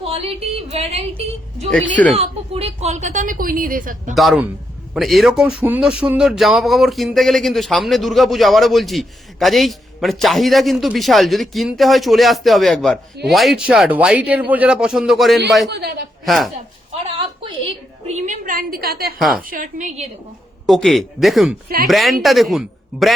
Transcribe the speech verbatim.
Quality variety जो मिलेगा आपको पूरे कोलकाता में कोई नहीं दे सकता। दारुण, মানে এরকম সুন্দর সুন্দর জামা কাপড় কিনতে গেলে কিন্তু সামনে দুর্গাপূজা, আবারও বলছি, কাজেই মানে চাহিদা কিন্তু বিশাল। যদি কিনতে হয় চলে আসতে হবে একবার। হোয়াইট শার্ট, হোয়াইট এর উপর যারা পছন্দ করেন ভাই, হ্যাঁ। और आपको एक प्रीमियम ब्रांड दिखाते हैं हाफ शर्ट में, ये देखो। ওকে, দেখুন ব্র্যান্ডটা দেখুন।